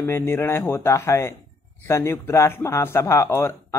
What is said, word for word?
में निर्णय होता है। संयुक्त राष्ट्र महासभा और